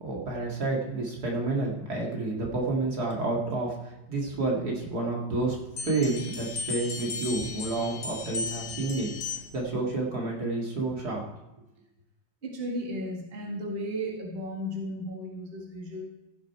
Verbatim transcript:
Oh, Parasite is phenomenal. I agree. The performances are out of this world. It's one of those films that stays with you long after you have seen it. The social commentary is so sharp. It really is, and the way Bong Joon Ho uses visual